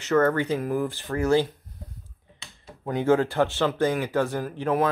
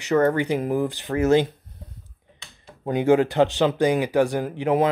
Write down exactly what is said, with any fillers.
sure everything moves freely. When you go to touch something, it doesn't, you don't want